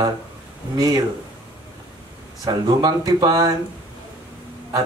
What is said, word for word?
meal sa lumang tipan